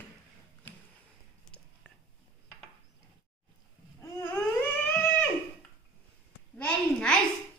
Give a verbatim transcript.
Very nice.